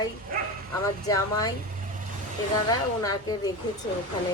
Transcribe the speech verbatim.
আমার জামাই এনারা ওনাকে রেখেছে ওখানে।